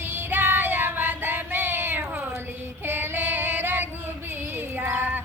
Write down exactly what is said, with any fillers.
तीराया वद में होली खेले रघुबीरा।